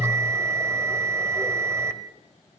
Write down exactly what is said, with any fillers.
(no speech)